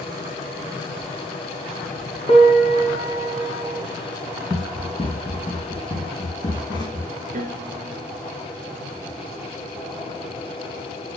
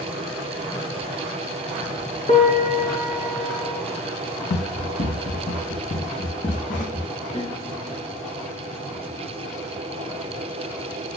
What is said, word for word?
(no speech)